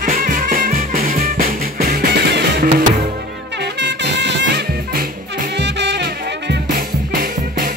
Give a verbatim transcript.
(no speech)